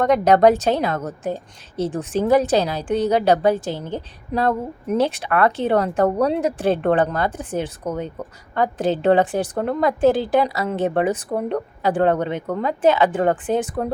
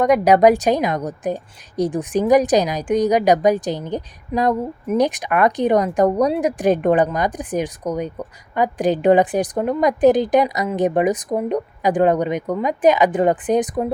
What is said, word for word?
ಇವಾಗ double chain ಆಗುತ್ತೆ. ಇದು ಸಿಂಗಲ್ ಚೈನ್ ಆಯಿತು. ಈಗ ಡಬಲ್ ಚೈನ್ಗೆ ನಾವು ನೆಕ್ಸ್ಟ್ ಹಾಕಿರೋ ಅಂಥ ಒಂದು ಥ್ರೆಡ್ ಒಳಗೆ ಮಾತ್ರ ಸೇರಿಸ್ಕೋಬೇಕು. ಆ ಥ್ರೆಡ್ ಒಳಗೆ ಸೇರಿಸ್ಕೊಂಡು ಮತ್ತೆ ರಿಟರ್ನ್ ಹಂಗೆ ಬಳಸ್ಕೊಂಡು ಅದ್ರೊಳಗೆ ಬರಬೇಕು. ಮತ್ತು ಅದ್ರೊಳಗೆ ಸೇರಿಸ್ಕೊಂಡು